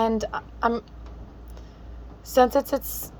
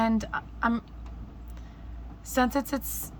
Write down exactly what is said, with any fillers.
And I'm, since it's its